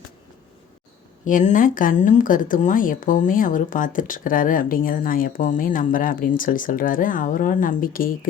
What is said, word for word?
என்ன கண்ணும் கருத்துமா எப்போவுமே அவர் பார்த்துட்ருக்கிறாரு அப்படிங்கிறத நான் எப்போவுமே நம்புகிறேன் அப்படின்னு சொல்லி சொல்கிறாரு. அவரோட நம்பிக்கைக்கு